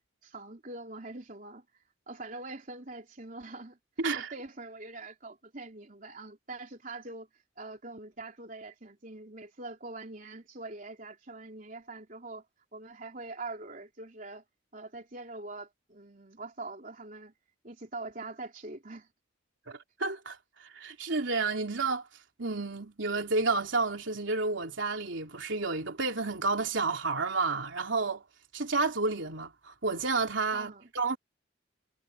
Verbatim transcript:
堂哥吗？还是什么？呃，反正我也分不太清了，这个辈分儿我有点儿搞不太明白啊。但是他就呃跟我们家住的也挺近，每次过完年去我爷爷家吃完年夜饭之后，我们还会二轮儿，就是呃再接着我嗯我嫂子他们一起到我家再吃一顿。是这样，你知道，嗯，有个贼搞笑的事情，就是我家里不是有一个辈分很高的小孩儿嘛，然后是家族里的嘛，我见了他。嗯